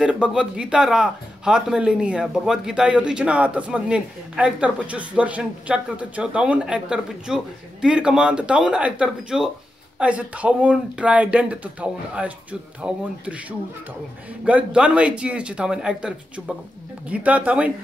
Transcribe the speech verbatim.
सिर्फ भगवत गीता हाथ में लेनी है। भगवत गीता ये होती है ना तस्मज्ञ एक तरफ सुदर्शन चक्र थाउन एक तरफ तीर कमान थाउन एक तरफ ऐसे थाउन ट्राइडेंट तो थाउन ऐसे थाउन त्रिशूल थाउन दोनों चीज थावन एक तरफ गीता थावन